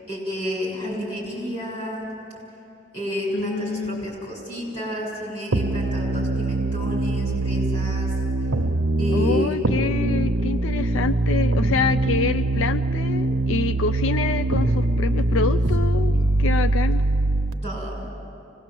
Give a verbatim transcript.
eh, jardinería, eh, planta sus propias cositas, tiene plantados pimentones, fresas. Eh, ¡Oh, qué, qué interesante! O sea, que él plante y cocine con sus propios productos. ¡Qué bacán! Todo.